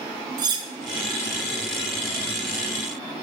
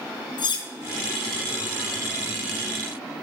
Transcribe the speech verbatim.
(no speech)